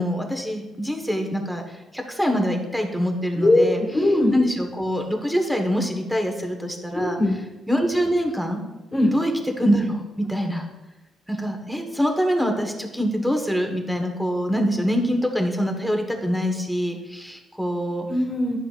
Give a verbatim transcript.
もう私、人生なんかひゃくさいまでは生きたいと思ってるので、うん、なんでしょう、こうろくじゅっさいでもしリタイアするとしたら、うん、よんじゅうねんかん、うん、どう生きていくんだろうみたいな。なんかえそのための私貯金ってどうするみたいな、こうなんでしょう、年金とかにそんな頼りたくないし、こう、うん